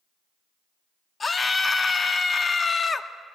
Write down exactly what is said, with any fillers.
(no speech)